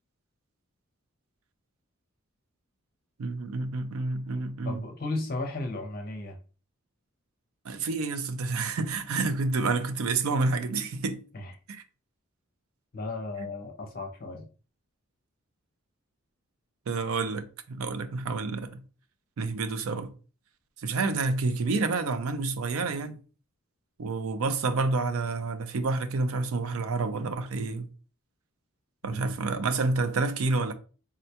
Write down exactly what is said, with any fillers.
م- م- م- م- م- طب م. طول السواحل العمانية. في ايه يا اسطى انت؟ انا كنت انا كنت بقيس لهم الحاجات دي. ده أصعب شوية. اقول لك اقول لك نحاول نهبده سوا. بس مش عارف ده ك- كبيره بقى، ده عمان مش صغيره يعني. وبصة برضو على على في بحر كده، مش عارف اسمه بحر العرب ولا بحر ايه. مش عارف، مثلا تلات آلاف كيلو ولا.